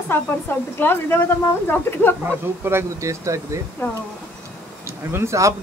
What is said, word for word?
சாப்பாடு சாப்பிட்டுக்கலாம், விதவிதமாவும் சாப்பிட்டுக்கலாம். சூப்பரா இருக்குது, டேஸ்டா இருக்குது. ஆமா, இப்போ சாப்பிட்டு